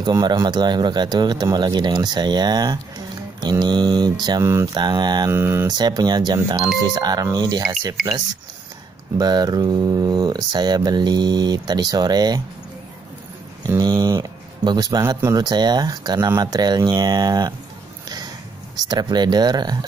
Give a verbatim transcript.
Assalamualaikum warahmatullahi wabarakatuh. Ketemu lagi dengan saya. Ini jam tangan, saya punya jam tangan Swiss Army di H C Plus. Baru saya beli tadi sore. Ini bagus banget menurut saya karena materialnya strap leather,